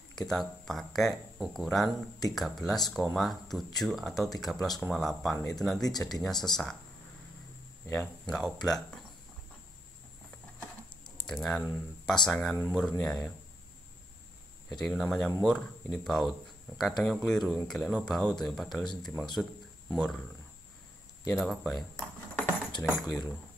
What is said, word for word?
kita pakai ukuran tiga belas koma tujuh atau tiga belas koma delapan, itu nanti jadinya sesak ya, nggak oblak dengan pasangan murnya ya. Jadi ini namanya mur, ini baut. Kadang yang keliru gelekno baut ya, padahal yang dimaksud mur ya, enggak apa-apa ya, jenenge keliru.